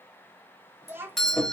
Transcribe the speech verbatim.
Yes.